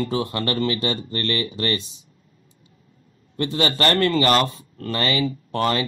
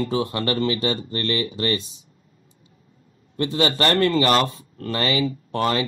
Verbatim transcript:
into one hundred meter relay race with the timing of nine point